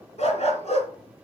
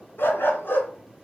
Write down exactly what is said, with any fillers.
(no speech)